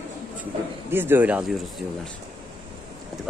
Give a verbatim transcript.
Çünkü biz de öyle alıyoruz diyorlar. Hadi